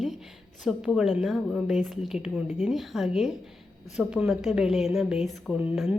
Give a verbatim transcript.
ಸೊಪ್ಪುಗಳನ್ನು ಬೇಯಿಸಲಿಕ್ಕೆ ಇಟ್ಕೊಂಡಿದ್ದೀನಿ. ಹಾಗೆ ಸೊಪ್ಪು ಮತ್ತು ಬೇಳೆಯನ್ನು ಬೇಯಿಸ್ಕೊಂಡು ನಂತರ